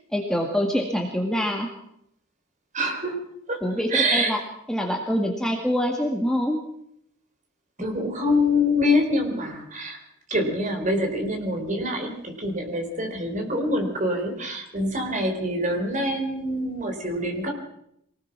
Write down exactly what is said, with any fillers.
Hay kiểu câu chuyện chẳng cứu ra. Thú vị phết. Hay là, hay là bạn tôi được trai cua chứ đúng không? Tôi cũng không biết, nhưng mà kiểu như là bây giờ tự nhiên ngồi nghĩ lại cái kỷ niệm ngày xưa thấy nó cũng buồn cười. Đến sau này thì lớn lên một xíu đến cấp